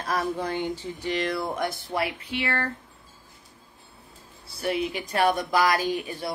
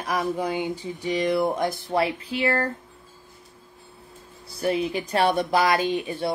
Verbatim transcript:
I'm going to do a swipe here so you can tell the body is over.